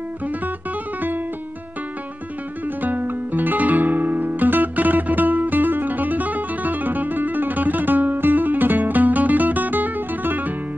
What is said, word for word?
(no speech)